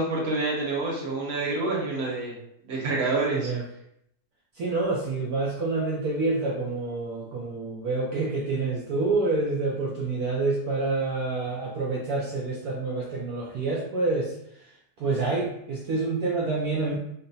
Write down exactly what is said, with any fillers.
oportunidades de negocio, una de grúas y una de, de cargadores. Ya. Sí, no, si vas con la mente abierta como, como veo que, que tienes tú, es de oportunidades para aprovecharse de estas nuevas tecnologías, pues, pues hay. Este es un tema también.